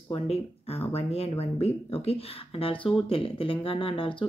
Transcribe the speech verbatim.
చేసుకోండి one A and one B. Okay, and also Telangana and also